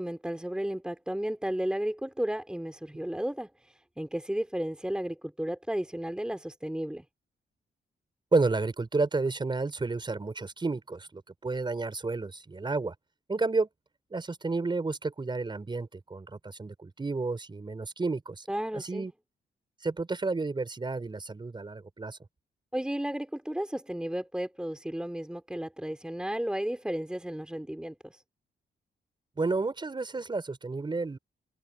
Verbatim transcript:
Mental sobre el impacto ambiental de la agricultura y me surgió la duda, ¿en qué se diferencia la agricultura tradicional de la sostenible? Bueno, la agricultura tradicional suele usar muchos químicos, lo que puede dañar suelos y el agua. En cambio, la sostenible busca cuidar el ambiente con rotación de cultivos y menos químicos. Claro, sí. Así se protege la biodiversidad y la salud a largo plazo. Oye, ¿y la agricultura sostenible puede producir lo mismo que la tradicional o hay diferencias en los rendimientos? Bueno, muchas veces la sostenible